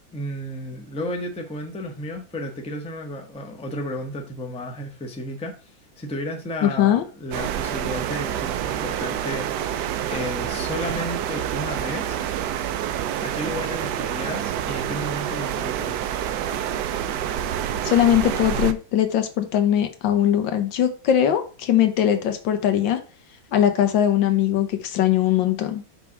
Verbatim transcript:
Mm, luego yo te cuento los míos, pero te quiero hacer una, co- otra pregunta tipo más específica. Si tuvieras la, Ajá. la posibilidad de teletransportarte eh, solamente una vez, ¿a qué lugar te irías y en qué momento lo harías? Solamente puedo tre- teletransportarme a un lugar. Yo creo que me teletransportaría a la casa de un amigo que extraño un montón.